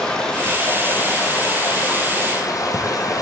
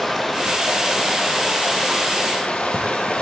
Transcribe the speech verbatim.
(no speech)